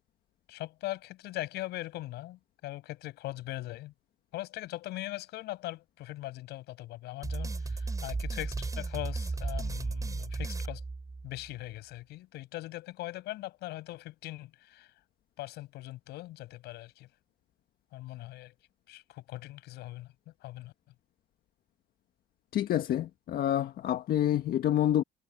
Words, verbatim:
সবার ক্ষেত্রে যে একই হবে এরকম না, কারোর ক্ষেত্রে খরচ বেড়ে যায়। খরচটাকে যত মিনিমাইজ করুন আপনার প্রফিট মার্জিনটাও তত বাড়বে। আমার যেমন কিছু এক্সট্রা খরচ, ফিক্সড কস্ট বেশি হয়ে গেছে আর কি, তো এটা যদি আপনি কমাইতে পারেন আপনার হয়তো ফিফটিন পার্সেন্ট পর্যন্ত যেতে পারে আর কি, আমার মনে হয় আর কি, খুব কঠিন কিছু হবে না হবে না। ঠিক আছে, আপনি এটা মন্দ